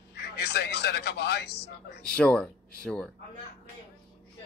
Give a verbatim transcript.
You said you said a cup of ice? Sure, sure.